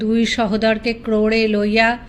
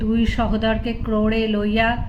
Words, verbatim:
দুই সহোদরকে ক্রোড়ে লইয়া